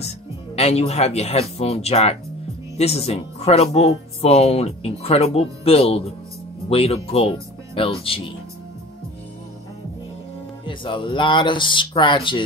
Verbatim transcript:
and you have your headphone jack. This is incredible phone, incredible build. Way to go, L G. There's a lot of scratches